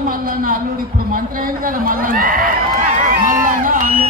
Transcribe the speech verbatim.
మల్లన్న అల్లుడు ఇప్పుడు మంత్రి అయింది కదా మల్లన్న మల్లన్న అల్లుడు